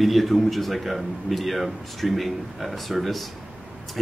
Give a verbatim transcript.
Mediatoom, which is like a media streaming uh, service.